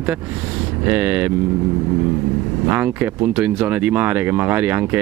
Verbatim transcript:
ehm, anche appunto in zone di mare che magari anche